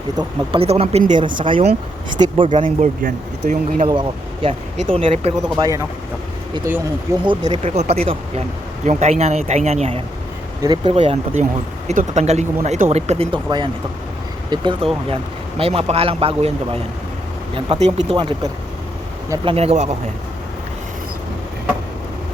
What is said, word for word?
Ito, magpalit ako ng pinder saka yung step board, running board yan. Ito yung ginagawa ko. Yan. Ito ni-repair ko to kabayan, no. Ito. Ito yung yung hood, ni-repair ko pati ito. Yan. Yung tahi niya, tahi niya niya, yan. Ni-repair ko yan pati yung hood. Ito tatanggalin ko muna. Ito repair din to kabayan, ito. Repair to, yan. May mga pangalang bago yan kabayan. Yan, pati yung pintuan repair. Yan lang ginagawa ko, yan.